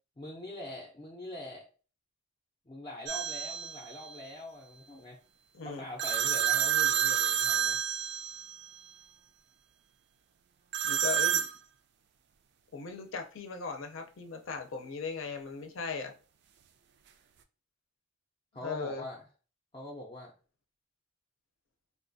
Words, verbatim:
มึงนี่แหละมึงนี่แหละมึงหลายรอบแล้วมึงหลายรอบแล้วมึงทำไงเขาด่าใส่เสร็จแล้วเขาพูดอย่างนี้กับมึงทำไงมึงก็เอ้ยผมไม่รู้จักพี่มาก่อนนะครับพี่มาสาดผมนี้ได้ไงมันไม่ใช่อ่ะเขาก็บอกว่าเขาก็บอกว่า